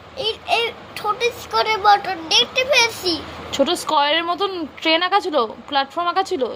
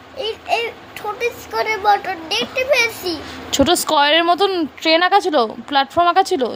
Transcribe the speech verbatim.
এই এই ছোট স্কোয়ারের মতন দেখতে পেয়েছি। ছোট স্কোয়ারের মতন ট্রেন আঁকা ছিল, প্ল্যাটফর্ম আঁকা ছিল।